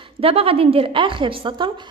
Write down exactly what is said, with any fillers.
دابا غادي ندير اخر سطر